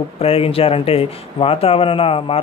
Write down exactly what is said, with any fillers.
ప్రయోగించారంటే వాతావరణ మార్పు